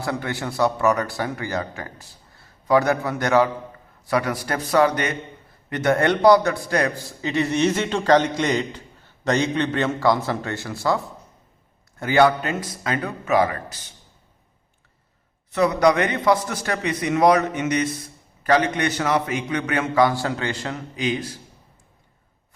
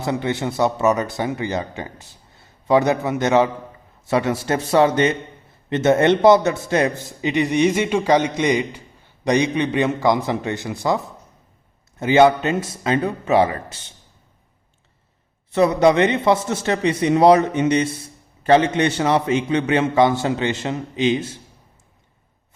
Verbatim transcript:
concentrations of products and reactants. For that one there are certain steps are there. With the help of that steps, it is easy to calculate the equilibrium concentrations of reactants and products. So the very first step is involved in this calculation of equilibrium concentration is